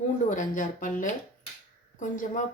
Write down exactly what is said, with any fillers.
பூண்டு ஒரு அஞ்சாறு பல், கொஞ்சமாக